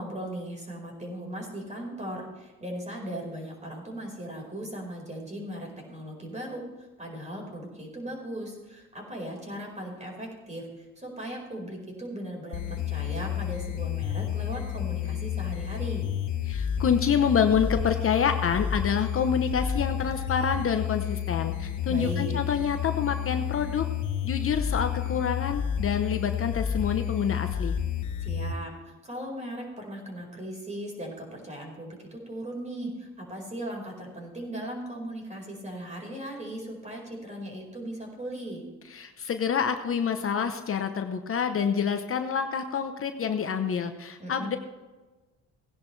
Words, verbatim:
ngobrol nih sama tim humas di kantor dan sadar banyak orang tuh masih ragu sama janji merek teknologi baru, padahal produknya itu bagus. Apa ya cara paling efektif supaya publik itu benar-benar percaya pada sebuah merek lewat komunikasi sehari-hari? Kunci membangun kepercayaan adalah komunikasi yang transparan dan konsisten. Tunjukkan Baik, contoh nyata pemakaian produk, jujur soal kekurangan, dan libatkan testimoni pengguna asli. siap. Kalau merek pernah kena krisis dan kepercayaan publik itu turun nih, apa sih langkah terpenting dalam komunikasi sehari-hari supaya citranya itu bisa pulih? Segera akui masalah secara terbuka dan jelaskan langkah konkret yang diambil. Update Mm-mm.